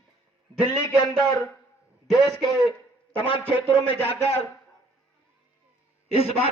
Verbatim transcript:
दिल्ली के अंदर देश के तमाम क्षेत्रों में जाकर इस बात